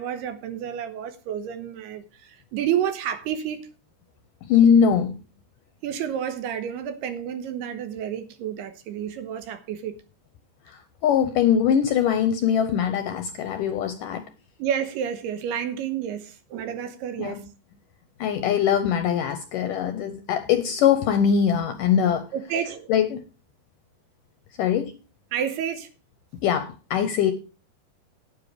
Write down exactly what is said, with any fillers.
Watch Rapunzel. I watched Frozen. I... Did you watch Happy Feet? No. You should watch that. You know the penguins in that is very cute. Actually, you should watch Happy Feet. Oh, Penguins reminds me of Madagascar. Have you watched that? Yes, yes, yes. Lion King. Yes. Madagascar. Yeah. Yes. I, I love Madagascar. Uh, this, uh, it's so funny uh, and uh, Ice Age. like sorry, Ice Age. yeah, I say